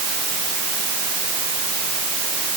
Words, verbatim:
(no speech)